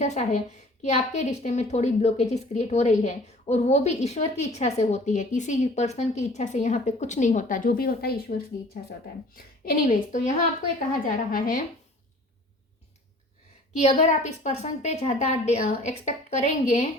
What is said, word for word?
ऐसा है कि आपके रिश्ते में थोड़ी ब्लॉकेजेस क्रिएट हो रही है, और वो भी ईश्वर की इच्छा से होती है, किसी पर्सन की इच्छा से यहाँ पे कुछ नहीं होता, जो भी होता है ईश्वर की इच्छा से होता है। एनीवेज, तो यहाँ आपको ये कहा जा रहा है कि अगर आप इस पर्सन पे ज़्यादा एक्सपेक्ट करेंगे